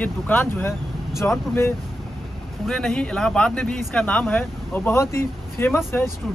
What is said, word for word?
ये दुकान जो है जौनपुर में पूरे नहीं इलाहाबाद में भी इसका नाम है और बहुत ही फेमस है।